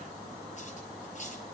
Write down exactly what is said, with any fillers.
(no speech)